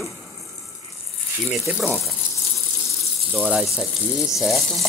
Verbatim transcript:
e meter bronca. Dourar isso aqui, certo?